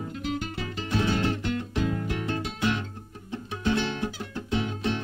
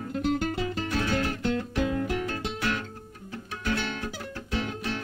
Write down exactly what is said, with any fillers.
(no speech)